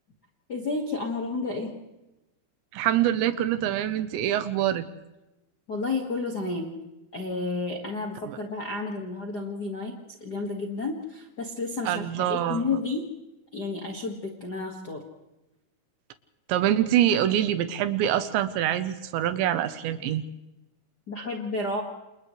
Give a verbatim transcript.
ازيك يا قمر عاملة ايه؟ الحمد لله، كله تمام. انتي ايه اخبارك؟ والله كله تمام. آه انا بفكر بقى اعمل النهارده موفي نايت جامدة جدا. بس لسه مش عارفة ايه الله. الموفي. يعني اي شود بيك ان انا اختار. طب انتي قوليلي، بتحبي اصلا في العادي تتفرجي على افلام ايه؟ بحب رعب.